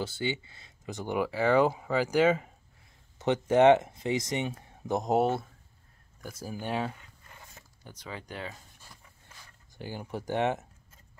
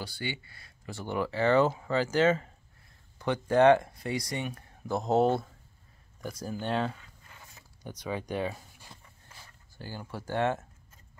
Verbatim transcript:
You'll see there's a little arrow right there. Put that facing the hole that's in there. That's right there. So you're going to put that